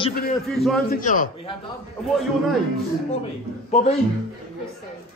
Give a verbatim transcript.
You've been here a few times, didn't you? We have done. And what are your names? Bobby. Bobby?